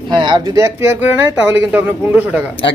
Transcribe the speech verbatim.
হ্যাঁ, আর যদি এক পেয়ার করে নেয় তাহলে কিন্তু আপনার পনেরোশো টাকা।